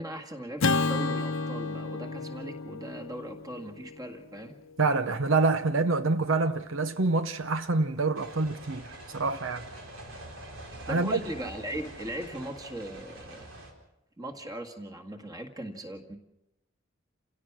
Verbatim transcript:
أنا أحسن ما لعبش في دوري الأبطال بقى، وده كأس ملك وده دوري أبطال، مفيش فرق فاهم. فعلا احنا لا لا احنا لعبنا قدامكم فعلا في الكلاسيكو ماتش احسن من دوري الابطال بكتير بصراحه يعني. طب انا قول لي بقى، العيب العيب في ماتش ماتش أرسنال عامة، العيب كان بسبب مين؟